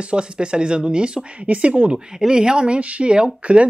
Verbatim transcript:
pessoa se especializando nisso. E segundo, ele realmente é o crânio